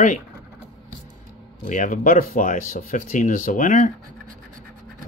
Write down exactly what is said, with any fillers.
All right, we have a butterfly, so fifteen is the winner.